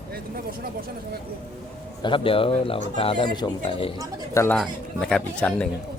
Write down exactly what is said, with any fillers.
แล้วครับเดี๋ยวเราพาท่านผู้ชมไปด้านล่างนะครับอีกชั้นหนึ่ง